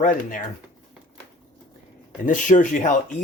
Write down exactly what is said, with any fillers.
bread in there. And this shows you how easy